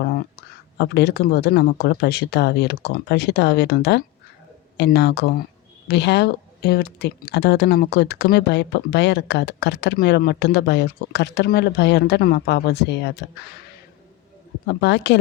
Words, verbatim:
போகிறோம். அப்படி இருக்கும்போது நமக்குள்ளே பரிசுத்த ஆவி இருக்கும். பரிசுத்த ஆவி இருந்தால் என்னாகும்? We have every thing. அதாவது நமக்கு எதுக்குமே பயப்ப பயம் இருக்காது. கர்த்தர் மேலே மட்டும்தான் பயம் இருக்கும். கர்த்தர் மேலே பயம் இருந்தால் நம்ம பாவம் செய்யாது. பாக்கி